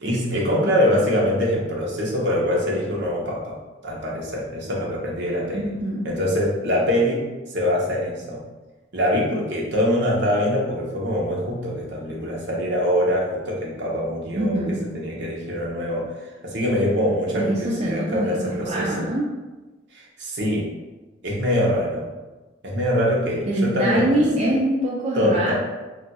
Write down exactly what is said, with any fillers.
Y el cónclave básicamente es el proceso por el cual se elige un nuevo papa, al parecer. Eso es lo que aprendí de la peli. Ujú. Entonces, la peli se basa en eso. La vi porque todo el mundo la estaba viendo porque fue como muy justo que esta película saliera ahora, justo que el papa murió, que Ujú. se tenía que elegir uno nuevo. Así que me dio como mucha Y eso se curiosidad qué nota onda ese muy raro, proceso. ¿no? Sí, es medio raro. Es medio raro que yo El también timing es un poco raro. tonto.